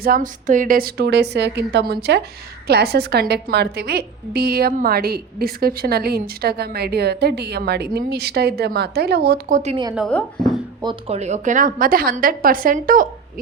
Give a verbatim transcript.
Exams three days two ಡೇಸ್ಗಿಂತ ಮುಂಚೆ classes conduct ಮಾಡ್ತೀವಿ. D M ಮಾಡಿ, ಡಿಸ್ಕ್ರಿಪ್ಷನಲ್ಲಿ ಇನ್ಸ್ಟಾಗ್ರಾಮ್ ಐ ಡಿ ಇರುತ್ತೆ, ಡಿ ಎಮ್ ಮಾಡಿ. ನಿಮ್ಮ ಇಷ್ಟ ಇದ್ದರೆ ಮಾತ್ರ, ಇಲ್ಲ ಓದ್ಕೋತೀನಿ ಅನ್ನೋರು ಓದ್ಕೊಳ್ಳಿ, ಓಕೆನಾ. ಮತ್ತು ಹಂಡ್ರೆಡ್ ಪರ್ಸೆಂಟು